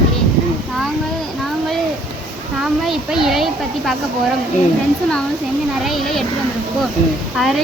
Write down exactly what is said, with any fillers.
நாங்கள் நாங்கள் நாம இப்போ இலையை பற்றி பார்க்க போகிறோம். ஃப்ரெண்ட்ஸும் நாங்களும் சேர்ந்து நிறைய இலை எடுத்துகிட்டு வந்திருக்கோம். அரை